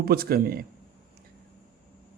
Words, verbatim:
खूपच कमी आहे.